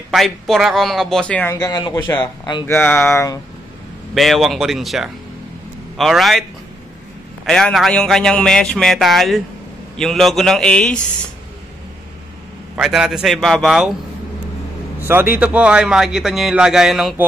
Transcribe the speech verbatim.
five four ako mga bossing, hanggang ano ko siya, hanggang bewang ko rin siya. Alright. Ayan, naka yung kanyang mesh metal, yung logo ng Ace. Pakita natin sa ibabaw. So dito po ay makikita nyo yung lagayan ng